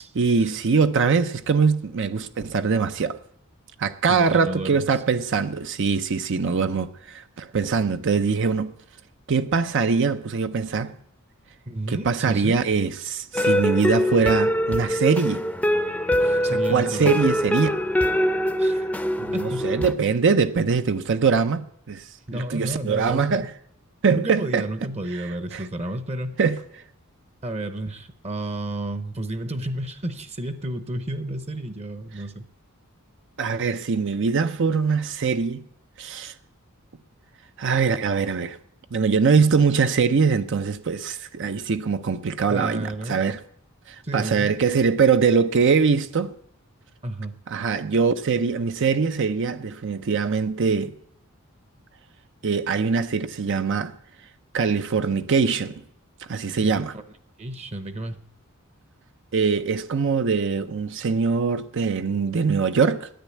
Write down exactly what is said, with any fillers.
Y sí, otra vez, es que a mí me gusta pensar demasiado. A cada No, no rato quiero estar duermes. pensando. Sí, sí, sí, no duermo pensando. Entonces dije, uno, ¿qué pasaría? Me puse yo a pensar, ¿qué Ujú, sí, pasaría sí. es, si mi vida fuera una serie? O sea, ¿cuál serie Mierda. sería? No sé, depende, depende si te gusta el drama. Pues, el No, tuyo es no, el la verdad es drama. que nunca he podido, nunca he podido ver esos dramas, pero a ver, ah, pues dime tú primero, ¿qué sería tu, tu vida una serie? Yo no sé. A ver, si mi vida fuera una serie. A ver, a ver, a ver. Bueno, yo no he visto muchas series, entonces pues ahí sí como complicado la vaina. Claro, Saber, para sí, saber qué serie, pero de lo que he visto, ajá. ajá, yo sería, mi serie sería definitivamente, eh, hay una serie que se llama Californication, así se llama. Californication, ¿de qué va? Eh, es como de un señor de, de Nueva York.